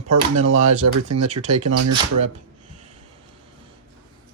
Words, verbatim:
compartmentalize everything that you're taking on your trip.